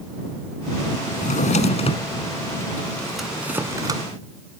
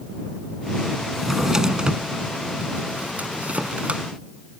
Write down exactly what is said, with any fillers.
(no speech)